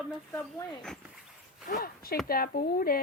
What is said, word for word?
messed up wing. Shake that booty.